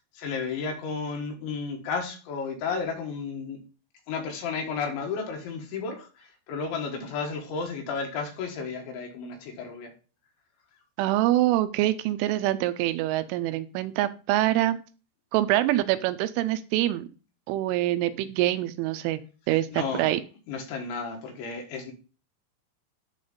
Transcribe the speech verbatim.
se le veía con un casco y tal, era como un, una persona ahí con armadura, parecía un cyborg, pero luego cuando te pasabas el juego se quitaba el casco y se veía que era ahí como una chica rubia. Oh, ok, qué interesante. Ok, lo voy a tener en cuenta para comprármelo. De pronto está en Steam o en Epic Games, no sé, debe estar por No, ahí. no está en nada, porque es,